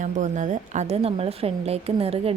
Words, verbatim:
ഞാൻ പോകുന്നത്. അത് നമ്മൾ ഫ്രണ്ടിലേക്ക് നെറുകടി